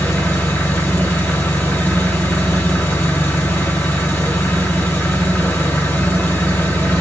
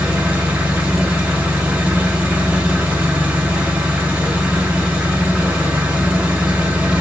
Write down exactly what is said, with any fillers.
(no speech)